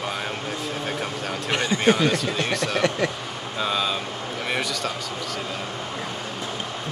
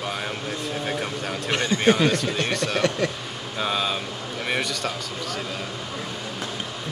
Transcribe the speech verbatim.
by him if, if it comes down to it, to be honest with you. So, um, I mean, it was just awesome to see that.